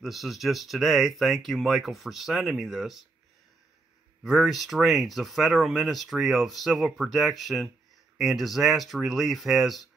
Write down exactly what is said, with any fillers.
This is just today. Thank you, Michael, for sending me this. Very strange. The Federal Ministry of Civil Protection and Disaster Relief has